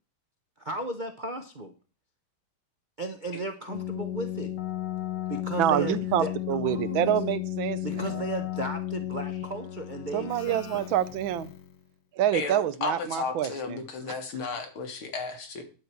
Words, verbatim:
How is that possible? And and they're comfortable with it because no, they, you comfortable they, with it. That don't make sense. Because they adopted black culture and they. Somebody else want to talk to him. That is, yeah, that was not my question. Because that's not what she asked you.